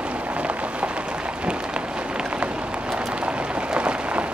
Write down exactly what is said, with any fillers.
(no speech)